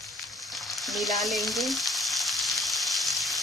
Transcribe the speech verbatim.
मिला लेंगे।